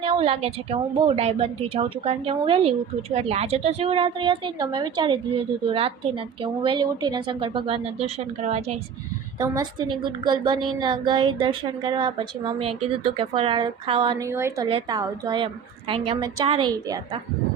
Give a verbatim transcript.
એવું લાગે છે કે હું બહુ ડાયબંધ થઈ જાઉં છું, કારણ કે હું વહેલી ઉઠું છું. એટલે આજે તો શિવરાત્રિ હતી ને તો મેં વિચારી લીધું હતું રાતથી નથી કે હું વહેલી ઉઠીને શંકર ભગવાનના દર્શન કરવા જઈશ. તો મસ્તીની ગુડ ગર્લ બનીને ગઈ દર્શન કરવા. પછી મમ્મીએ કીધું હતું કે ફરાળ ખાવાનું હોય તો લેતા આવજો એમ, કારણ કે અમે ચારેય રહ્યા હતા.